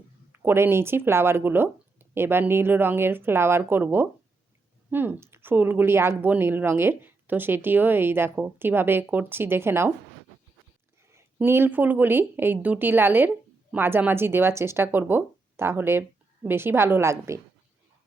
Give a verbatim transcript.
করে নিয়েছি ফ্লাওয়ারগুলো। এবার নীল রঙের ফ্লাওয়ার করব, হুম ফুলগুলি আঁকবো নীল রঙের। তো সেটিও এই দেখো কিভাবে করছি দেখে নাও। নীল ফুলগুলি এই দুটি লালের মাঝামাঝি দেওয়ার চেষ্টা করব, তাহলে বেশি ভালো লাগবে।